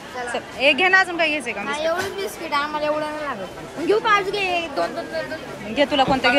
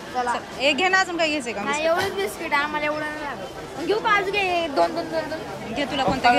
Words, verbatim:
एक घे ना, अजून काय घ्यायचंय का? एवढंच बिस्किट आम्हाला, एवढं लागत. घेऊ पाच, घे दोन दोन. घे तुला कोणतं